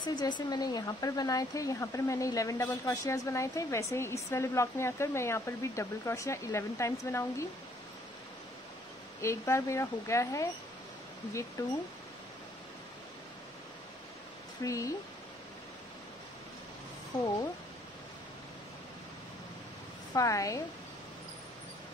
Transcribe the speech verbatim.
से जैसे मैंने यहाँ पर बनाए थे, यहाँ पर मैंने इलेवन डबल क्रोशियाज बनाए थे, वैसे ही इस वाले ब्लॉक में आकर मैं यहाँ पर भी डबल क्रोशिया इलेवन टाइम्स बनाऊंगी। एक बार मेरा हो गया है, ये टू, थ्री, फोर, फाइव,